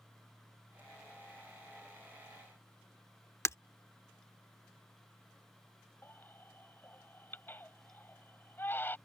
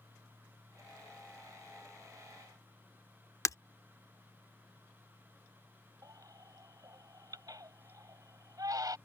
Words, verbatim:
(no speech)